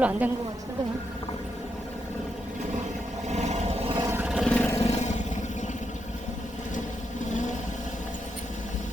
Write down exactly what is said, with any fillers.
안 된 것 같은데.